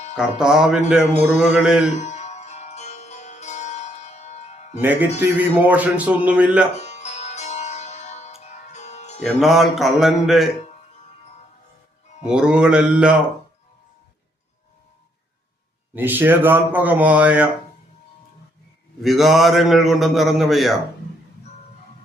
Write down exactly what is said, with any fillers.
കർത്താവിൻ്റെ മുറിവുകളിൽ negative emotions ഒന്നുമില്ല. എന്നാൽ കള്ളന്റെ മുറിവുകളെല്ലാം നിഷേധാത്മകമായ വികാരങ്ങൾ കൊണ്ട് നിറഞ്ഞവയാണ്.